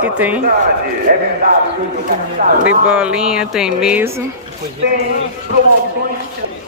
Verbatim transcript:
Aqui tem de bolinha, tem liso.